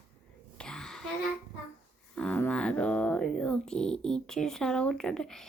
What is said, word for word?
찾았다. 아마도 여기 이 칠 사라고 저를